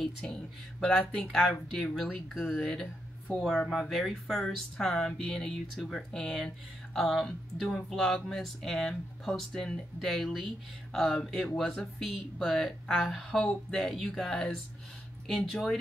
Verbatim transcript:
eighteen. But I think I did really good for my very first time being a YouTuber and um, doing Vlogmas and posting daily. Um, it was a feat, but I hope that you guys enjoyed it.